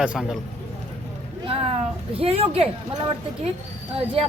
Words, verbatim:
काय सांगाल? हे योग्य आहे. मला वाटतं की जे